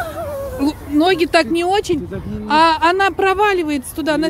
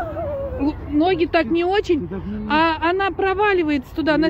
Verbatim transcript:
Ноги так не очень, а она проваливается туда. Она